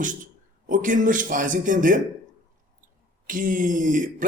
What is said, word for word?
justo. O que ele nos faz entender que